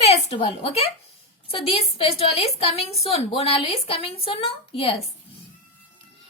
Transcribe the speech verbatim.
festival. Okay, so this festival is coming soon. Bonalu is coming soon now. Yes.